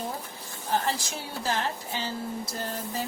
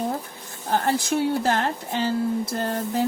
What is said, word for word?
So uh, I'll show you that, and uh, then